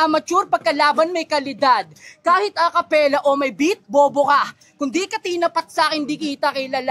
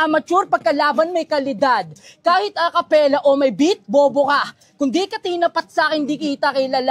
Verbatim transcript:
Amateur pagkalaban may kalidad. Kahit akapela o may beat, bobo ka. Kung di ka tinapat sa akin, di kita kilala.